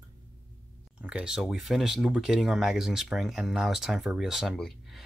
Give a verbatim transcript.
Okay, so we finished lubricating our magazine spring, and now it's time for reassembly.